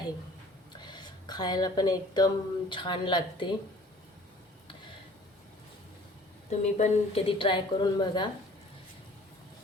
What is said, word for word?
आहे. खायला पण एकदम छान लागते. तुम्ही पण कधी ट्राय करून बघा.